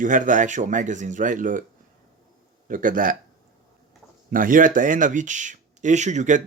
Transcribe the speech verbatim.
You had the actual magazines, right? Look, look at that. Now here at the end of each issue, you get